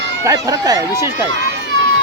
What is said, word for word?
काय फरक काय विशेष काय?